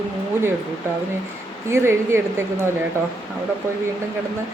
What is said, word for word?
മൂലയുള്ളൂ കേട്ടോ. അവന് കീറ് എഴുതിയെടുത്തേക്കുന്ന പോലെ കേട്ടോ. അവിടെ പോയി വീണ്ടും കിടന്ന്